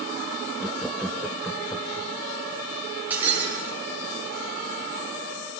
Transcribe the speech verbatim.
(no speech)